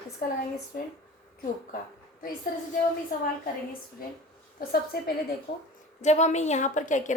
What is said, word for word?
किसका लगाएंगे student, cube का। तो इस तरह से जब हम ये सवाल करेंगे स्टूडेंट, तो सबसे पहले देखो जब हमें यहाँ पर क्या क्या